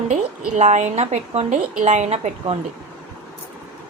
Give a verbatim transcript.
ఇలా అయినా పెట్టుకోండి, ఇలా అయినా పెట్టుకోండి.